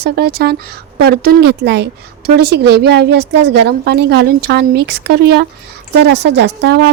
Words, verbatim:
सगळं छान परतून घेतलं आहे. थोडीशी ग्रेव्ही हवी असल्यास गरम पाणी घालून छान मिक्स करूया. जर असा जास्त हवा